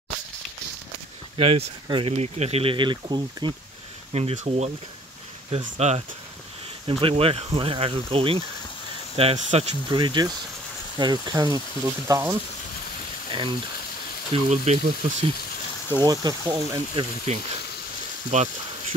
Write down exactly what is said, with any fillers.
Guys, a really, a really, really cool thing in this world is that everywhere where I am going, there are such bridges where you can look down and you will be able to see the waterfall and everything. But